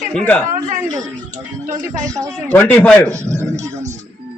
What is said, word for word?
ఇంకా twenty five